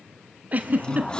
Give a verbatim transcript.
(no speech)